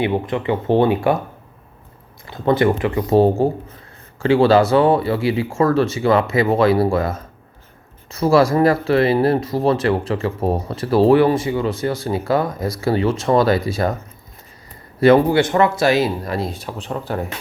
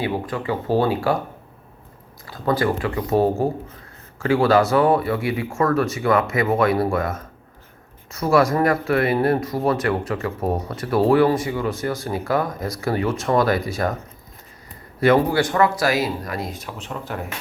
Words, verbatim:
이 목적격 보호니까 첫 번째 목적격 보호고, 그리고 나서 여기 recall도 지금 앞에 뭐가 있는 거야. to가 생략되어 있는 두 번째 목적격 보호. 어쨌든 오 형식으로 쓰였으니까 ask는 요청하다 이 뜻이야. 영국의 철학자인, 아니 자꾸 철학자래.